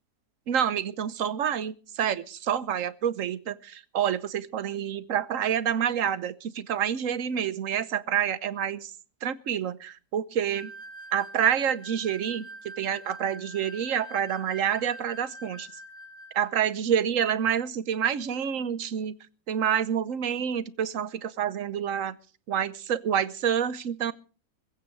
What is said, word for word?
Não, amiga, então só vai, sério, só vai, aproveita. Olha, vocês podem ir para a Praia da Malhada, que fica lá em Jeri mesmo, e essa praia é mais tranquila, porque a praia de Jeri, que tem a, a praia de Jeri, a Praia da Malhada e a Praia das Conchas. A praia de Jeri, ela é mais assim, tem mais gente, tem mais movimento, o pessoal fica fazendo lá wide, su- wide surf, então